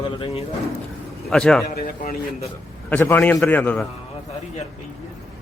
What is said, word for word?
ਬਦਲ ਰਹੀ ਇਹਦਾ। ਅੱਛਾ ਪਾਣੀ ਅੰਦਰ, ਅੱਛਾ ਪਾਣੀ ਅੰਦਰ ਜਾਂਦਾ ਉਹਦਾ। ਹਾਂ ਸਾਰੀ ਜਰ ਪਈ ਹੈ